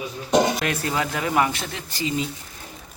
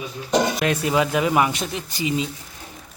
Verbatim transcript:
এবার যাবে মাংসতে চিনি।